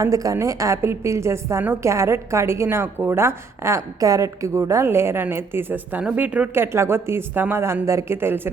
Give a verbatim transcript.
అందుకని Apple peel చేస్తాను. Carrot కడిగినా కూడా క్యారెట్కి కూడా లేయర్ అనేది తీసేస్తాను. బీట్రూట్కి ఎట్లాగో తీస్తాము, అది అందరికీ తెలిసిన